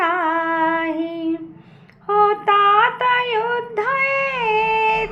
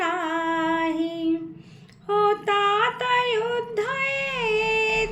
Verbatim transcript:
होतात युद्ध